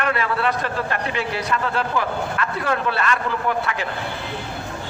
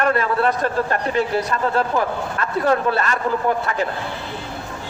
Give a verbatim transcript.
কারণে আমাদের রাষ্ট্রের চারটি ব্যাংকে সাত হাজার পদ আত্মীকরণ করলে আর কোনো পদ থাকে না।